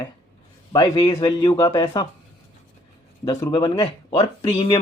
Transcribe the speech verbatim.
भाई face value का पैसा दस रुपये बन गए और प्रीमियम